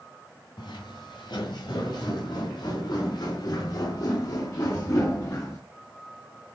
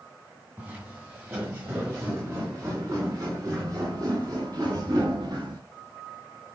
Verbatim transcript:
(no speech)